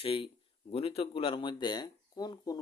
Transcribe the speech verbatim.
সেই গুণিতকগুলোর মধ্যে কোন কোন